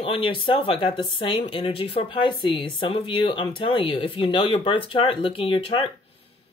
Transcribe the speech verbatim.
On yourself, I got the same energy for Pisces. Some of you, I'm telling you, if you know your birth chart, look in your chart.